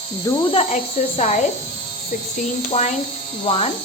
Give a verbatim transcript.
Do the exercise sixteen point one.